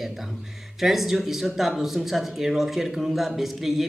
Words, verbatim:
कहता हूँ। फ्रेंड्स, जो इस वक्त आप दोस्तों के साथ एयर ड्रॉप शेयर करूँगा बेसिकली ये